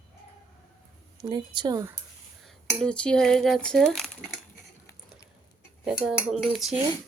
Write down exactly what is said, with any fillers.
দেখছো লুচি হয়ে গেছে। দেখো লুচি